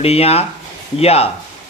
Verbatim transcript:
या